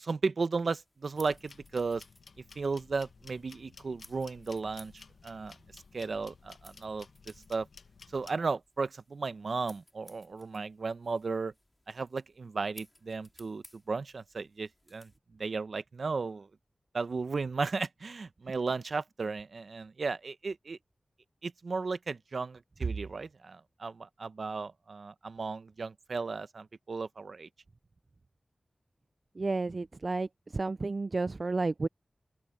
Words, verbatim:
some people don't like doesn't like it because it feels that maybe it could ruin the lunch uh, schedule uh, and all of this stuff. So I don't know. For example, my mom or, or, or my grandmother, I have like invited them to to brunch and say yes, and they are like, no, that will ruin my my lunch after. And, and yeah, it, it, it it- it's more like a young activity, right? Uh, ab- about uh, among young fellas and people of our age. Yes, it's like something just for like women.